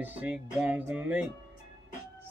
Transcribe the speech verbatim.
She comes to me.